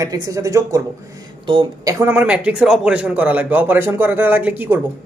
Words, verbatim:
ম্যাট্রিক্সের সাথে যোগ করব। তো এখন আমার ম্যাট্রিক্সের অপারেশন করা লাগবে। অপারেশন করাটা লাগলে কি করব?